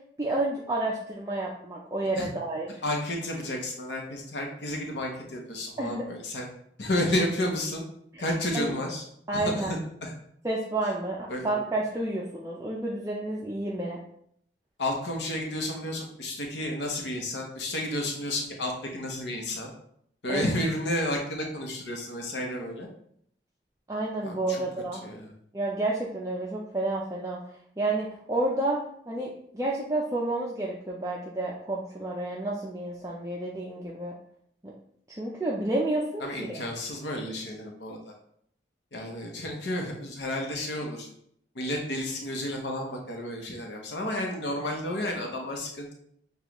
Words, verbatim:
Bir ön araştırma yapmak o yere dair. Anket yapacaksın. Herkes, herkese gidip anket yapıyorsun falan böyle. Sen öyle yapıyor musun? Kaç çocuğun var? Aynen. Ses var mı? Evet. Saat kaçta uyuyorsunuz? Uyku düzeniniz iyi mi? Alt komşuya gidiyorsun diyorsun üstteki nasıl bir insan? Üste gidiyorsun diyorsun ki alttaki nasıl bir insan? Böyle evet. Birbirine hakkında konuşturuyorsun vesaire böyle. Aynen bu arada. Ya. ya gerçekten öyle çok fena fena. Yani orada hani gerçekten sormamız gerekiyor belki de komşulara yani nasıl bir insan diye dediğin gibi. Çünkü bilemiyorsun Ama ki. imkansız böyle şeylerin bu arada. Yani çünkü herhalde şey olur. Millet delisin gözüyle falan bakar böyle şeyler yapsan ama yani normalde o yani adamlar sıkıntı.